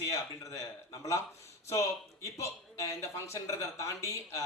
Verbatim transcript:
அப்படின்றத நம்பலாம். ஸோ இப்போ இந்த ஃபங்க்ஷன்றதை தாண்டி